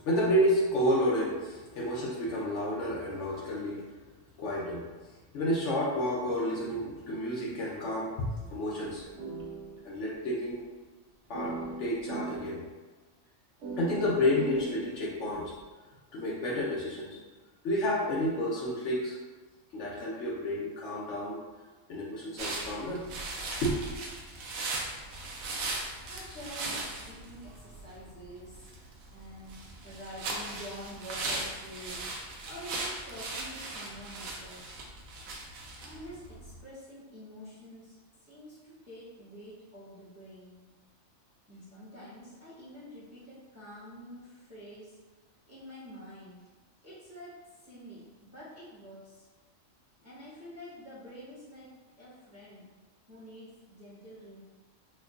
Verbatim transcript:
When the brain is overloaded, emotions become louder and logically quieter. Even a short walk or listening to music can calm emotions and let thinking part take charge again. I think the brain needs little checkpoints to make better decisions. Do you have any personal tricks that help your brain calm down when emotions are stronger? Breathing exercises and writing down what I feel, or even talking to someone else. And this expressing emotions seems to take weight off the brain. And sometimes I even repeat a calming phrase in my mind. It's like silly, but it works. And I feel like the brain is like a friend who needs gentle